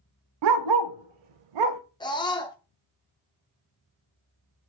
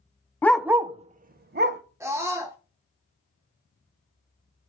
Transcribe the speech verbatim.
(no speech)